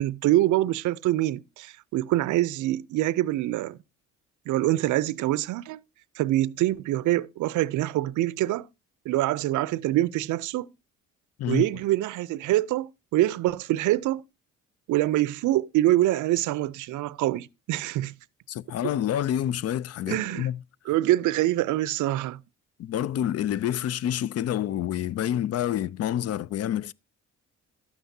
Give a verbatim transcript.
الطيور برضه مش فاهم يختار مين، ويكون عايز ي- يعجب ال- اللي هو الانثى اللي عايز يتجوزها، فبيطيب بيروح جاي رافع جناحه كبير كده، اللي هو عارف زي ما عارف انت اللي بينفش نفسه، مم. ويجري ناحيه الحيطه ويخبط في الحيطه، ولما يفوق اللي هو يقول انا لسه ما متش، ان انا قوي. سبحان الله، ليهم شوية حاجات كده. بجد غريبه قوي الصراحه. برضو اللي بيفرش ريشه كده و- ويبين بقى ويتمنظر ويعمل